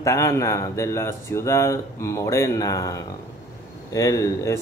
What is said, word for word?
Ana de la ciudad morena, él es